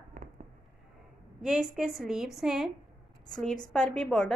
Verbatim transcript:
ये इसके स्लीव्स हैं, स्लीव्स पर भी बॉर्डर